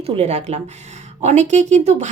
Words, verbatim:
তুলে রাখলাম। অনেকেই কিন্তু